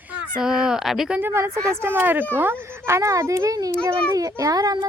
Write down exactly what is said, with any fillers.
So அப்படி கொஞ்சம் மனசு கஷ்டமாக இருக்கும். ஆனால் அதுவே நீங்கள் வந்து யாராக